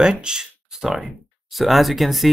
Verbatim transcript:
fetch. Sorry. So as you can see,